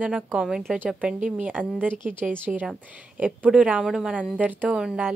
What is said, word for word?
నాకు కామెంట్లో చెప్పండి. మీ అందరికీ జై శ్రీరామ్. ఎప్పుడు రాముడు మనందరితో ఉండాలి.